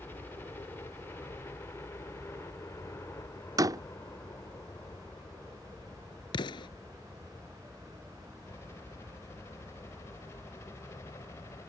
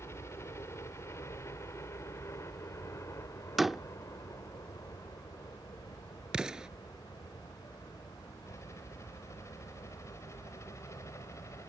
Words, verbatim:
(no speech)